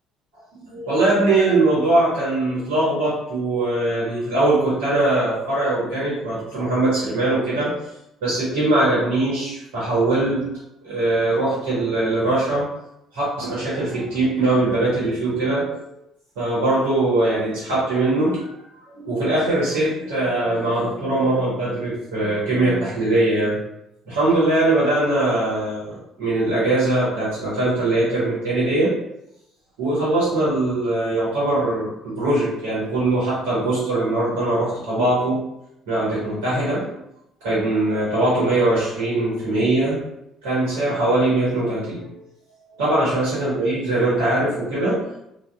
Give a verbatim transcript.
والله يا ابني الموضوع كان متلخبط، وفي الأول كنت أنا في فرع أورجانيك مع دكتور محمد سليمان وكده، بس التيم ما عجبنيش فحولت. آه، رحت ل- لرشا. حصل مشاكل في التيم بسبب البنات اللي فيه وكده، فبرضه يعني اتسحبت منه. وفي الآخر رسيت آه، مع دكتورة مروة البدري في كيمياء التحليلية يعني. الحمد لله يعني بدأنا من الأجازة بتاعت سنة تالتة اللي هي الترم التاني دي، وخلصنا ال- يعتبر البروجكت يعني كله، حتى البوستر النهارده انا رحت طبعته من عند المتحدة. كان طبعته مية وعشرين في مية، كان سعره حوالي مية واتنين وتلاتين. طبعا عشان انا ساكن بعيد زي ما انت عارف وكده،